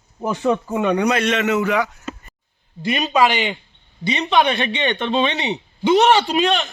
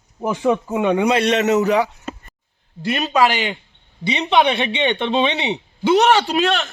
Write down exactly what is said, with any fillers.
ওষুধ কোনানোর মাইল্লা নেউরা ডিম পারে ডিম পারে খেগে তোর বউনি দূর তুমি